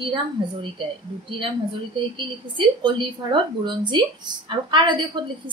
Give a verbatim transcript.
দুটিৰাম হাজৰিকাই দুটিৰাম হাজৰিকাই কি লিখিছিল অলিভাৰত বুৰঞ্জী আৰু কাৰ আদেশত লিখিছিল